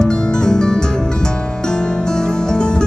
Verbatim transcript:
(no speech)